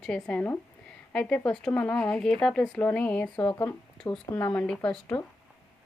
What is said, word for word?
చేశాను. అయితే ఫస్ట్ మనం గీతా ప్రెస్లోని శోకం చూసుకుందామండి. ఫస్ట్